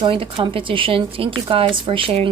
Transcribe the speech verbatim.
join the competition. Thank you guys for sharing